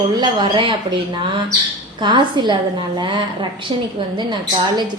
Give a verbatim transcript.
உள்ள வரேன் அப்படின்னா காசு இல்லாதனால ரக்ஷனிக்கு வந்து நான் காலேஜ்